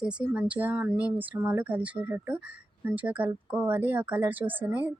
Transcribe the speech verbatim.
పెట్టేసి మంచిగా అన్ని మిశ్రమాలు కలిసేటట్టు మంచిగా కలుపుకోవాలి. ఆ కలర్ చూస్తేనే